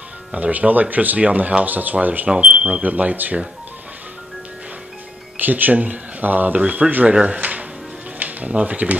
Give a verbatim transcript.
Now there's no electricity on the house, that's why there's no real good lights here. Kitchen, uh, the refrigerator, I don't know if it can be